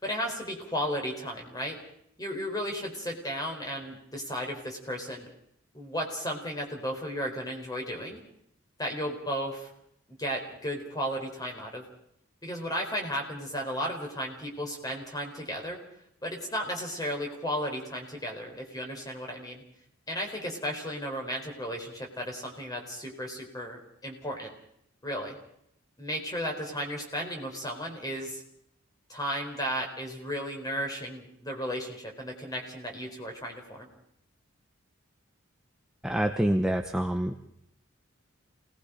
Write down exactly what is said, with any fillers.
but it has to be quality time, right? You, you really should sit down and decide with this person what's something that the both of you are going to enjoy doing, that you'll both get good quality time out of. Because what I find happens is that a lot of the time people spend time together, but it's not necessarily quality time together, if you understand what I mean. And I think especially in a romantic relationship, that is something that's super, super important, really. Make sure that the time you're spending with someone is time that is really nourishing the relationship and the connection that you two are trying to form. I think that's um